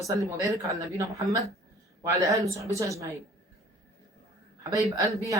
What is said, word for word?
وسلم وبارك على نبينا محمد وعلى اله وصحبه اجمعين. حبايب قلبي،